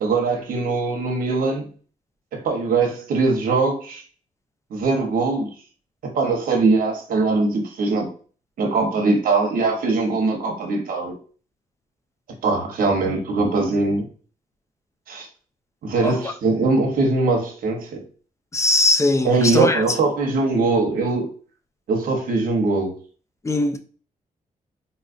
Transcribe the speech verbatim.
Agora aqui no, no Milan, epá, e o gajo treze jogos, zero golos. Epá, na Série A, se calhar, tipo, fez na, na Copa de Itália. Já fez um gol na Copa de Itália. Epá, realmente, o rapazinho, zero Opa, assistência. Ele não fez nenhuma assistência. sim, a Ei, ele, questão é ele essa. só fez um gol. Ele, ele só fez um gol.